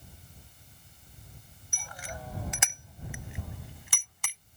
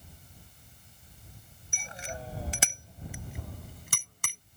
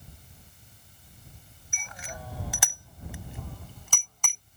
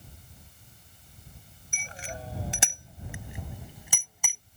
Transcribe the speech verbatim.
(no speech)